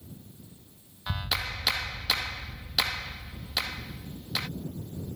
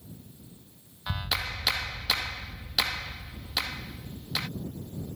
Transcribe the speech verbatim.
(no speech)